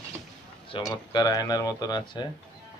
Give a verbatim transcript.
চমৎকার আয়নার মতন আছে।